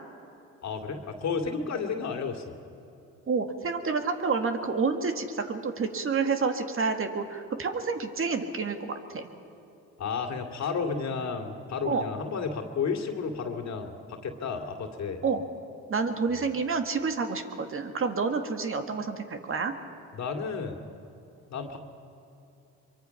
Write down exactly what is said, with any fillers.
아 그래? 아 거 세금까지 생각 안 해 봤어. 어 세금 때문에 사표 얼마나 그 언제 집 사? 그럼 또 대출해서 집 사야 되고 그 평생 빚쟁이 느낌일 것 같아. 아 그냥 바로 그냥 바로 그냥 어. 한 번에 받고 일시불로 바로 그냥 받겠다 아파트에. 어. 나는 돈이 생기면 집을 사고 싶거든. 그럼 너는 둘 중에 어떤 걸 선택할 거야? 나는 난 바,